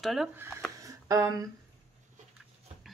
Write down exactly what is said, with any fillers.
Stelle. Ähm,